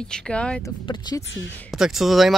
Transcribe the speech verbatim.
Je to v Prčicích. Tak co to tady má